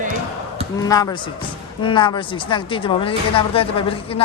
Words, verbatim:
Number six. Number six. Nagtitimo. Binigay kay number twenty-five. Binigay kay